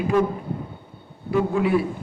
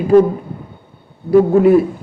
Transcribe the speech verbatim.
পদকগুলি